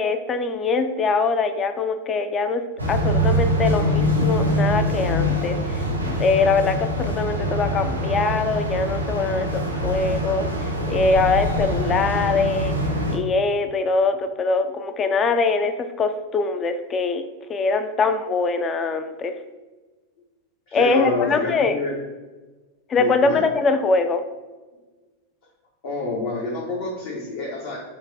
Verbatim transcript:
esta niñez de ahora ya como que ya no es absolutamente lo mismo nada que antes. Eh, la verdad que absolutamente todo ha cambiado, ya no se juegan esos juegos, eh, ahora hay celulares y esto y lo otro, pero como que nada de, de esas costumbres que, que eran tan buenas antes. Sí, eh, recuérdame, recuérdame de qué del juego. Oh, bueno, yo tampoco, sí, sí, eh, o sea,